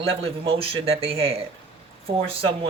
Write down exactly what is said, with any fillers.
level of emotion that they had for someone